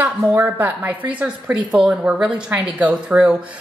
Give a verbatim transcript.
got more, but my freezer's pretty full and we're really trying to go through